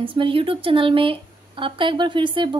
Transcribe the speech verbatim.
मेरे YouTube channel में आपका एक बार फिर से